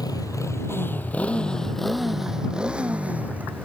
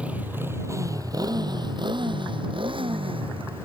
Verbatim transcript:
(no speech)